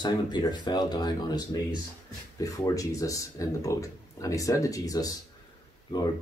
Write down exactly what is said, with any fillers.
Simon Peter fell down on his knees before Jesus in the boat, and he said to Jesus, "Lord,